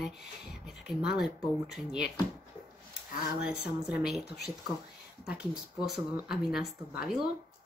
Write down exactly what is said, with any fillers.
aj také malé poučenie. Ale samozrejme je to všetko takým spôsobom, aby nás to bavilo